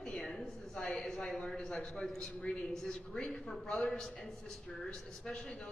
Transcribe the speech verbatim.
Corinthians, as I, as I learned as I was going through some readings, is Greek for brothers and sisters, especially those